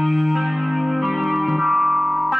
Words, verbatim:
(no speech)